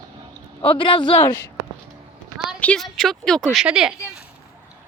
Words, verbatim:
O biraz zor. Pis çok yokuş hadi.